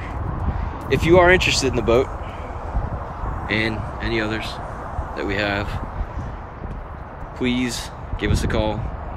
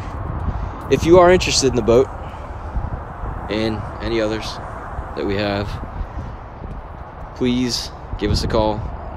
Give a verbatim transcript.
if you are interested in the boat and any others that we have, please give us a call.